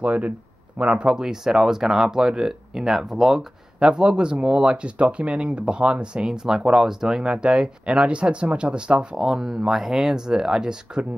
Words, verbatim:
uploaded when I probably said I was going to upload it in that vlog. That vlog was more like just documenting the behind the scenes, like what I was doing that day. And I just had so much other stuff on my hands that I just couldn't